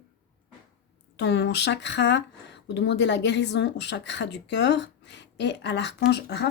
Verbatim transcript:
ton chakra, ou demander la guérison au chakra du cœur et à l'archange Raphaël.